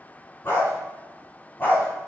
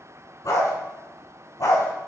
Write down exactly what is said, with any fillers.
(no speech)